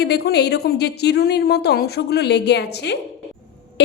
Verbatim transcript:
দেখুন এইরকম যে চিরুনির মতো অংশগুলো লেগে আছে,